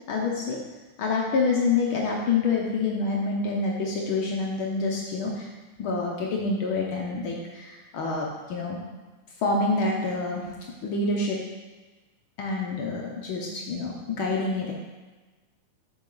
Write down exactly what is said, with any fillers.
I would say adaptive is in like adapting to every environment and every situation, and then just you know go, getting into it and like uh, you know forming that uh, leadership and uh, just you know guiding it.